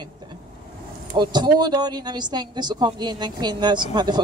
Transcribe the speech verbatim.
inte. Och två dagar innan vi stängde så kom det in en kvinna som hade fått